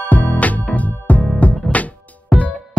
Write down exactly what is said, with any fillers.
(no speech)